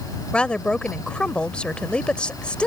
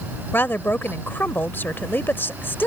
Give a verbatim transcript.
Rather broken and crumbled, certainly, but still